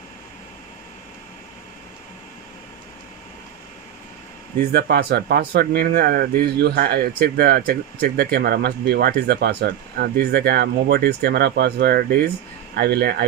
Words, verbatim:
This is the password. Password means uh, this you ha check the check check the camera. Must be what is the password. Uh, this is the uh, Mobotics camera password is. I will. I